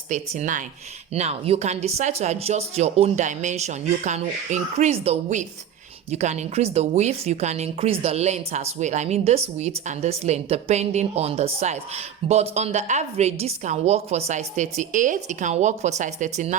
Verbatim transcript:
thirty-nine. Now you can decide to adjust your own dimension. You can increase the width. You can increase the width, you can increase the length as well. I mean this width and this length depending on the size. But on the average, this can work for size thirty-eight, it can work for size thirty-nine.